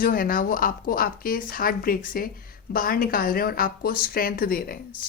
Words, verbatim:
जो है ना वो आपको आपके इस हार्ट ब्रेक से बाहर निकाल रहे हैं और आपको स्ट्रेंथ दे रहे हैं।